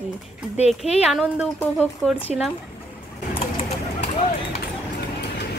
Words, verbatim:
দেখেই আনন্দ উপভোগ করছিলাম।